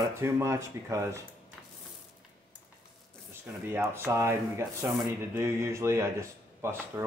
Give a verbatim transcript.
Not too much because they're just going to be outside and we got so many to do. Usually I just bust through